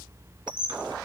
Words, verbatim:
(no speech)